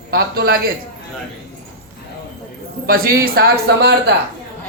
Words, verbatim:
પાપ તો લાગે જ. પછી શાક સમારતા